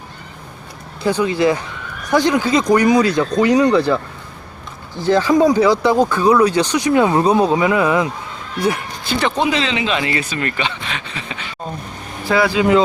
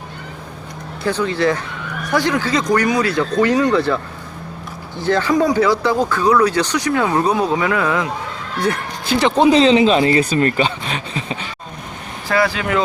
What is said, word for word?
계속 이제 사실은 그게 고인물이죠. 고이는 거죠. 이제 한번 배웠다고 그걸로 이제 수십 년 물고 먹으면은 이제 진짜 꼰대 되는 거 아니겠습니까? 제가 지금 요